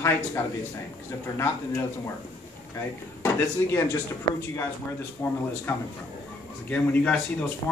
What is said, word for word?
Height's got to be the same, because if they're not, then it doesn't work. Okay? This is again just to prove to you guys where this formula is coming from. Because again, when you guys see those formulas,